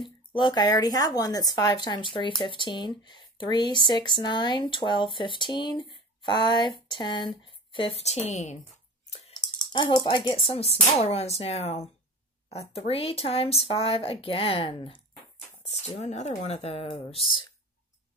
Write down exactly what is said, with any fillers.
Look, I already have one that's five times three, fifteen. three, six, nine, twelve, fifteen, five, ten, fifteen. I hope I get some smaller ones now. A three times five again. Let's do another one of those.